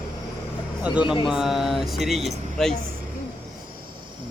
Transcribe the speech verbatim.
ಅದು ನಮ್ಮ ಸಿರಿಗೆ ರೈಸ್.